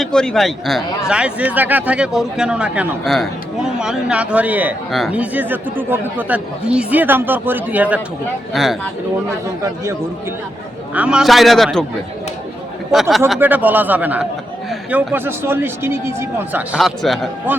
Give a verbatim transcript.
করি ভাই, যাই যে জায়গা থাকে করুক কেন না কেন, কোনো মানুষ না ধরিয়ে নিজে যতটুকু অভিজ্ঞতা নিজে দাম দর করে দুই হাজার ঠকুক, অন্য জনকার দিয়ে গরু কিনলে আমার চার হাজার ঠকবে। কত ঠকবে এটা বলা যাবে না। কেউ কাছে চল্লিশ কিনি কিনছি পঞ্চাশ। আচ্ছা